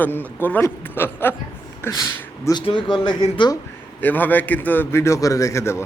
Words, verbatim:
করবে না তো, দুষ্টুমি করলে কিন্তু এভাবে কিন্তু ভিডিও করে রেখে দেবো।